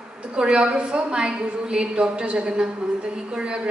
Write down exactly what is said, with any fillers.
The choreographer, my guru, late Doctor Jagannath Mahanta, he choreographed